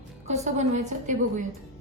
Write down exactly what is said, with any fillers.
कसं बनवायचं ते बघूयात.